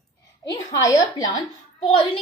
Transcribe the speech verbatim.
In higher plant, pollination